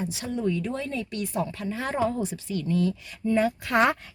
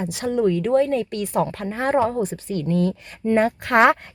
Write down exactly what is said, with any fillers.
ฉลุยด้วยในปี สองพันห้าร้อยหกสิบสี่ นี้นะคะ